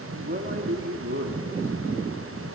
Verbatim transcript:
What are you doing?